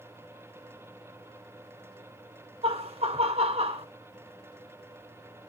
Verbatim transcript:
(no speech)